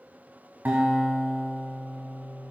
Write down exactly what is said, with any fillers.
(no speech)